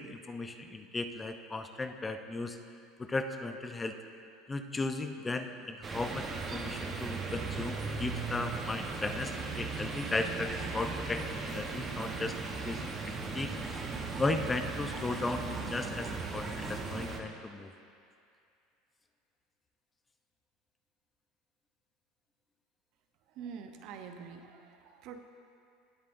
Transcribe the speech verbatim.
information intake like constant bad news protects mental health. You know, choosing when and how much information to consume keeps the mind balanced. A healthy lifestyle is about protecting energy, not just increasing fatigue. Knowing when to slow down is just as important as knowing when to move. Hmm, I agree. Pro-